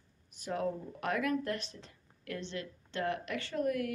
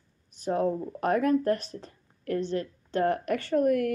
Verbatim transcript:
So I can test it. Is it uh, actually